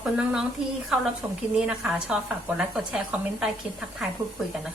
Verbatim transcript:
คุณน้องๆที่เข้ารับชมคลิปนี้นะคะชอบฝากกดไลค์กดแชร์คอมเมนต์ใต้คลิปทักทายพูดคุยกันนะคะ